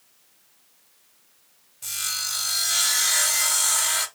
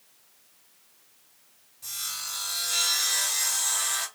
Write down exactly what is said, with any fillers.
(no speech)